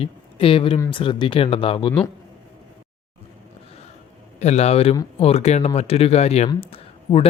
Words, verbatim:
ഏവരും ശ്രദ്ധിക്കേണ്ടതാകുന്നു. എല്ലാവരും ഓർക്കേണ്ട മറ്റൊരു കാര്യം, ഉടൻ